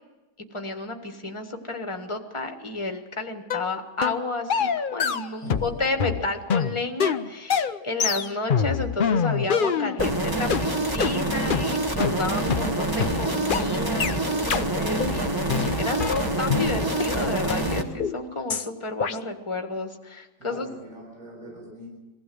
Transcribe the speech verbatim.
y ponían una piscina súper grandota y él calentaba agua así como en un bote de metal con leña en las noches, entonces había agua caliente en la piscina y nos daban un montón de comida. Era todo tan divertido, de verdad que sí, son como súper buenos recuerdos. Me Cosas, imagino de, de los niños.